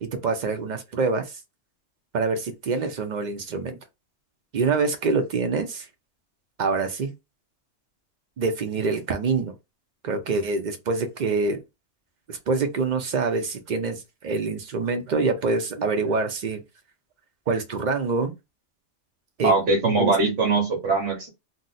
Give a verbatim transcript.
y te puedo hacer algunas pruebas para ver si tienes o no el instrumento. Y una vez que lo tienes, ahora sí, definir el camino. Creo que después de que, después de que uno sabe si tienes el instrumento, ya puedes averiguar si, cuál es tu rango. Ah, ok, como barítono, soprano, etcétera.